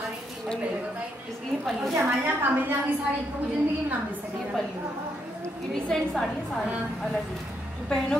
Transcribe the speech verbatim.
इसकी पल्ली मुझे हमारे यहाँ कामिल की साड़ी तो जिंदगी में ना मिल सके। पल्ली डिसेंट साड़ी है, साड़ी अलग ही पहनो।